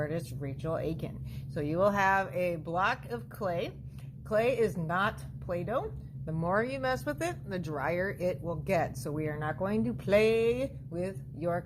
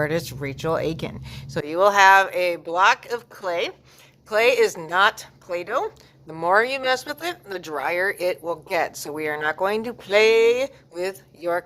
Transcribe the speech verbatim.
artist Rachel Aiken. So you will have a block of clay. Clay is not Play-Doh. The more you mess with it, the drier it will get. So we are not going to play with your